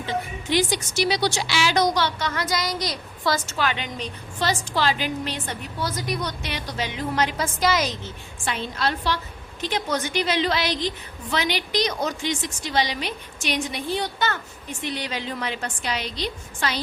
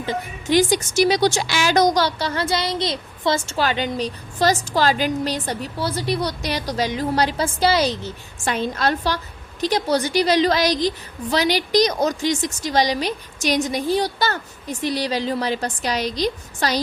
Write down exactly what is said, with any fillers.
Three sixty में कुछ add होगा, कहाँ जाएंगे, फर्स्ट क्वाड्रेंट में। फर्स्ट क्वाड्रेंट में सभी पॉजिटिव होते हैं, तो वैल्यू हमारे पास क्या आएगी, साइन अल्फा, ठीक है, पॉजिटिव वैल्यू आएगी। वन एट्टी और थ्री सिक्सटी वाले में चेंज नहीं होता, इसीलिए वैल्यू हमारे पास क्या आएगी, साइन